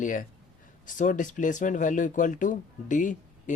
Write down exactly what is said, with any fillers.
है. So displacement value equal to D